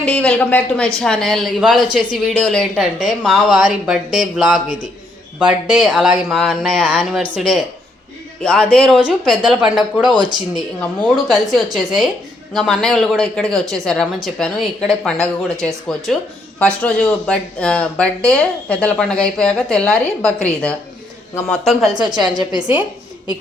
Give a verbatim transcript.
అండి welcome back to my channel. ఇవాళ వచ్చేసి వీడియోలో ఏంటంటే మా వారి బర్త్డే వ్లాగ్. ఇది బర్త్డే అలాగే మా అన్నయ్య యానివర్సరీ, అదే రోజు పెద్దల పండగ కూడా వచ్చింది. ఇంకా మూడు కలిసి వచ్చేసాయి. ఇంకా మా అన్నయ్య వాళ్ళు కూడా ఇక్కడికి వచ్చేసారు, రమ్మని చెప్పాను. ఇక్కడే పండగ కూడా చేసుకోవచ్చు. ఫస్ట్ రోజు బర్త్ బర్త్డే పెద్దల పండగ అయిపోయాక తెల్లారి బక్రీద్, ఇంకా మొత్తం కలిసి వచ్చాయని చెప్పేసి